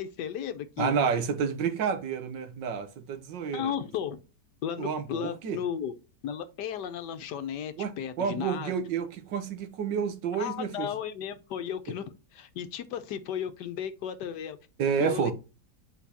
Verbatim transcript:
Você lembra que... Ah, não, aí você tá de brincadeira, né? Não, você tá de zoeira. Não, tô. Lá O no, lá hambúrguer? no, na, lan- é lá na lanchonete, Ué, o perto de hambúrguer eu, nada. eu que consegui comer os dois, Ah, meu filho. não, é mesmo, foi eu que não. E tipo assim, foi eu que não dei conta mesmo. É, Eu, le- foi.